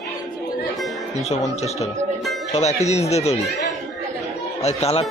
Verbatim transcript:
তিনশো পঞ্চাশ টাকা, সব একই জিনিস দিয়ে তৈরি। আর কালার